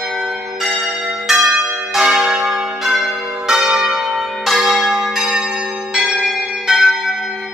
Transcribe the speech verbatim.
(no speech)